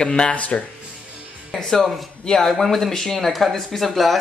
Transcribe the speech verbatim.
A master. So yeah, I went with the machine and I cut this piece of glass.